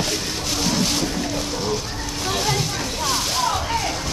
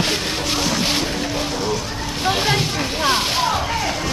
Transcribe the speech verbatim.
中间几号？